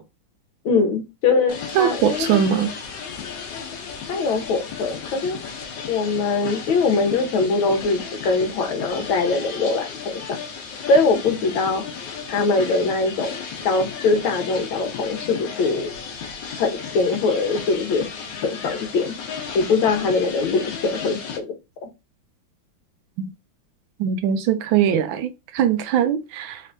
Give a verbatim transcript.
嗯，就是它有火车吗？它有火车，可是我们因为我们就全部都是只跟团，然后在那个游览车上，所以我不知道他们的那一种交就是大众交通是不是很新，或者是不是很方便，我不知道它的那个路线会是怎么走。感觉是可以来看看。